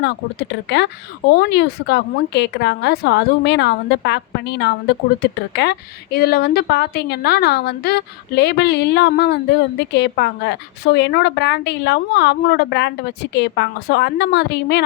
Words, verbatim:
நான் கொடுத்துட்ருக்கேன். ஓன் யூஸுக்காகவும் கேட்குறாங்க. ஸோ அதுவுமே நான் வந்து பேக் பண்ணி நான் வந்து கொடுத்துட்ருக்கேன். இதில் வந்து பார்த்திங்கன்னா நான் வந்து லேபிள் இல்லாமல் வந்து வந்து கேட்பாங்க. ஸோ என்னோடய பிராண்டு இல்லாமல் அவங்களோட பிராண்டை வச்சு கேட்பாங்க. ஸோ அந்த மாதிரியுமே